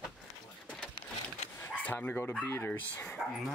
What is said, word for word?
It's time to go to Beaters.